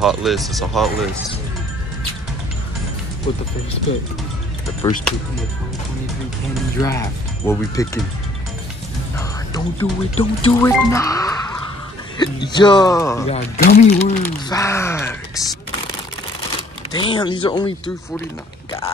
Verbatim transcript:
Hot list. It's a hot list. With the first pick. The first pick in the twenty twenty-three Cannon Draft. What we picking? Nah, don't do it. Don't do it. Nah. Yeah. We got gummy worms. Facts. Damn, these are only three forty-nine. God.